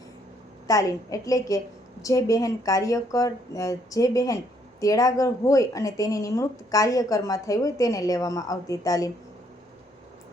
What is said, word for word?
તાલીમ એટલે કે જે બહેન કાર્યકર જે બહેન તેડાગર હોય અને તેની નિમણૂક કાર્યકરમાં થઈ હોય તેને લેવામાં આવતી તાલીમ.